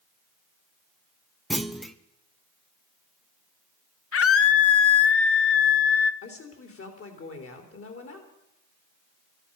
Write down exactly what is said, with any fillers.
I simply felt like going out, and I went out.